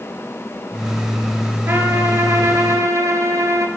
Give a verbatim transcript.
(no speech)